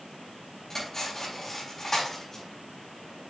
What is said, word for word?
(no speech)